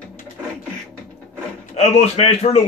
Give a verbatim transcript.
Elbow smash for the